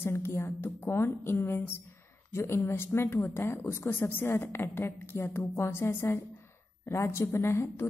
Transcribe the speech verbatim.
किया, तो कौन इन्वेस्ट जो इन्वेस्टमेंट होता है उसको सबसे ज़्यादा अट्रैक्ट किया, तो कौन सा ऐसा राज्य बना है, तो